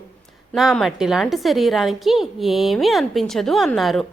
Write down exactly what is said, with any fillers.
నా మట్టి లాంటి శరీరానికి ఏమీ అనిపించదు అన్నారు.